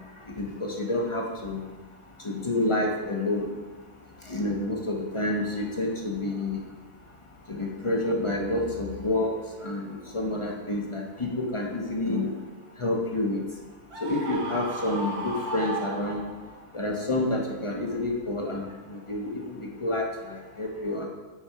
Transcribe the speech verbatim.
because you don't have to to do life alone. You know, most of the times you tend to be to be pressured by lots of works and some other things that people can easily help you with. So if you have some good friends around, there are some that you can easily call and they will even be glad to like, help you out.